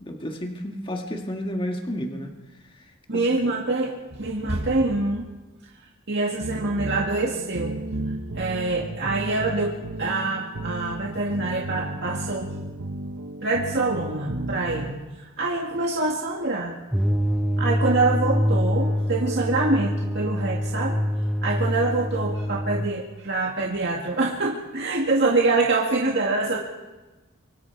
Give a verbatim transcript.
Eu, eu sempre faço questão de levar eles comigo, né? Minha irmã tem, minha irmã tem um, e essa semana ele adoeceu. É, aí ela deu, a, a veterinária passou prednisolona para ele. Aí ele começou a sangrar. Aí quando ela voltou, teve um sangramento pelo reto, sabe? Aí quando ela voltou para pedi, a pediatra, eu só digo que é o filho dela, essa